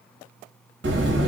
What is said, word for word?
(no speech)